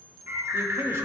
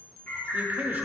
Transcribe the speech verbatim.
The occasion